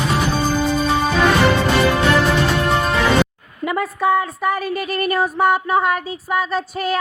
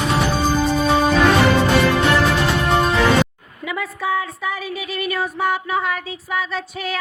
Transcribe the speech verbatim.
નમસ્કાર, star India TV ન્યૂઝમાં આપનું હાર્દિક સ્વાગત છે।